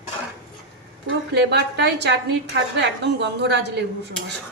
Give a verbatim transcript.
পুরো ফ্লেভারটাই চাটনির থাকবে, একদম গন্ধরাজ লেবুর রস।